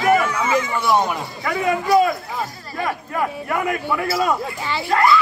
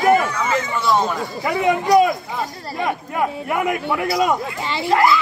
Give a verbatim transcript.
யானை படைகளா